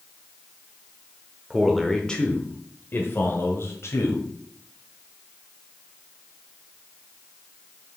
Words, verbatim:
Corollary two. It follows two.